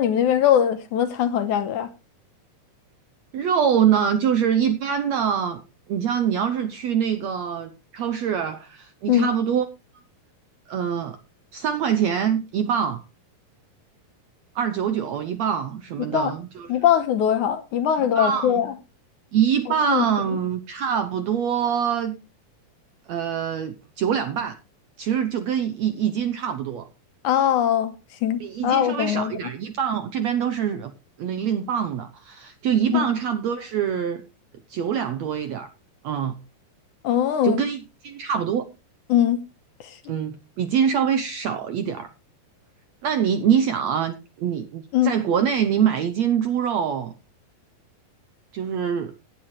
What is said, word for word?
你们那边肉的什么参考价格呀？肉呢，就是一般的，你像你要是去那个超市，你差嗯，不多呃三块钱一磅，二九九一磅什么的，一磅就是一磅是多少？一磅是多少克呀？一磅差不多呃九两半，其实就跟一一斤差不多，哦，行，啊，比一斤稍微我懂了，我懂了。少一点儿，一磅这边都是令令磅的，就一磅嗯，差不多是九两多一点儿，嗯。就哦，跟一斤差不多，嗯，嗯，比斤稍微少一点儿。那你你想啊，你你在嗯，国内你买一斤猪肉，就是